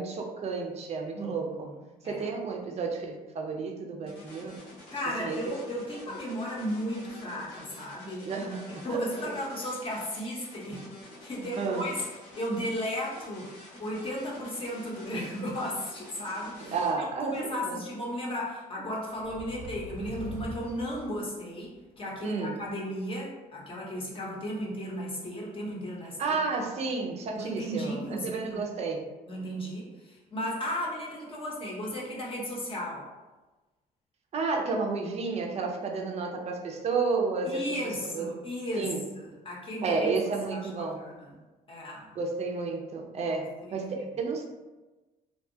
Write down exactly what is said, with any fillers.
chocante, é muito É. louco. Você tem É. algum episódio fe favorito do Black Mirror? Cara, Assim eu eu tenho uma memória muito fraca, sabe. Eu eu sou daquelas pessoas que assistem e Hã. depois eu deleto oitenta por cento do negócio, sabe. Ah, Eu começar a assistir, vou me lembrar. Agora tu falou, eu me lembrei. Eu me lembro de uma que eu não gostei, que é aquele da Hum. academia, aquela que eles ficavam o tempo inteiro na esteira, o tempo inteiro na esteira. Ah, sim, Não entendi, chatíssimo. Eu também não inclusive. gostei. Não entendi. Mas ah, me lembrei do que eu gostei. Gostei aquele da rede social. Ah, que é uma ruivinha, que ela fica dando nota para as pessoas, e as pessoas Isso, ficam sim. isso. Aquele da É, rede esse é social, muito acho bom. bacana. É. Gostei muito. É, Gostei, faz te gostei. eu não s